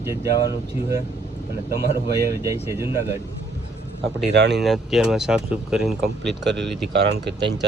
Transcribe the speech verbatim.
જે જવાનું થયું છે અને તમારો ભાઈ હવે જાય છે જુનાગઢ. આપણી રાણીને અત્યારમાં સાફ સૂફ કરીને કમ્પ્લીટ કરી લીધી, કારણ કે ત્રણ ચાર